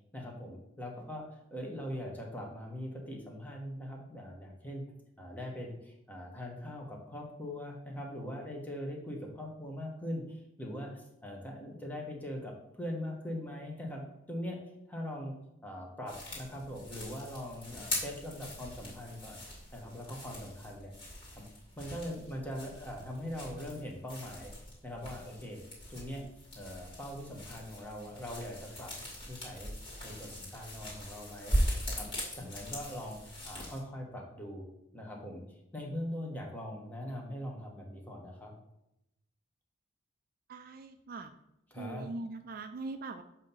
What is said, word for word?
นะครับผมแล้วก็เอ้ยเราอยากจะกลับมามีปฏิสัมพันธ์นะครับอ่าอย่างเช่นอ่าได้เป็นอ่าทานข้าวกับครอบครัวนะครับหรือว่าได้เจอได้คุยกับครอบครัวมากขึ้นหรือว่าเอ่อจะจะได้ไปเจอกับเพื่อนมากขึ้นไหมนะครับตรงเนี้ยถ้าลองอ่าปรับนะครับผมหรือว่าลองอ่าเซตลำดับความสัมพันธ์ก่อนนะครับแล้วก็ความสำคัญเนี่ยครับมันก็มันจะอ่าทำให้เราเริ่มเห็นเป้าหมายนะครับว่าโอเคตรงเนี้ยเอ่อเป้าที่สำคัญของเราอะเราอยากจะปรับนิสัยในส่วนของการนอนของเราไหมนะครับจากนั้นก็ลองอ่าค่อยๆปรับดูนะครับผมในเบื้องต้นอยากลองแนะนำให้ลองทำแบบนี้ก่อนนะครับได้ค่ะคือครับยังไงนะคะให้แบบ